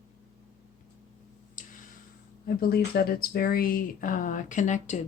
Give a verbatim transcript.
I believe that it's very uh, connected